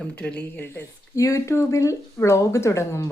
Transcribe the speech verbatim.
Welcome to legal desk. യൂട്യൂബിൽ vlog തുടങ്ങുമ്പോൾ